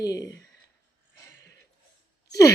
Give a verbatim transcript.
Yeah.